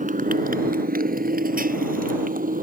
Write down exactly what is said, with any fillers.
(no speech)